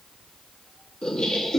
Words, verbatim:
(no speech)